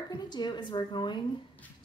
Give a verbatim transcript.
What we're going to do is we're going